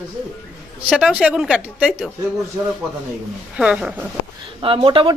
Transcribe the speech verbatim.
সেটাও সেগুন কাঠের, তাই তো? সেগুন ছাড়া কথা নেই কোনো। হ্যাঁ হ্যাঁ হ্যাঁ। মোটামুটি